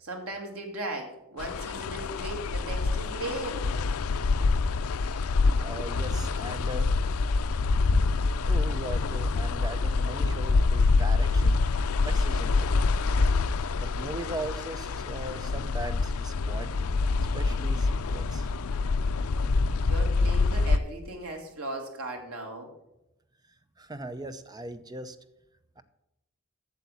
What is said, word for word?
Sometimes they drag. One season is great, the next is lame. Uh, yes, and uh, true, you are true, and I think many shows lose direction mid-season too. But movies are also uh, sometimes disappointing, especially sequels. You're playing the everything has flaws card now. Yes, I just